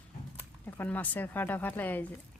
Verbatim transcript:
এখন মাছের কাঁটা ফালাই যে